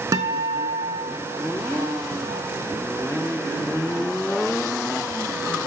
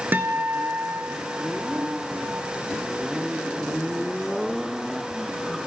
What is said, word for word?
(no speech)